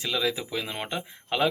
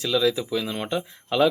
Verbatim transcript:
చిల్లర అయితే పోయిందనమాట. అలా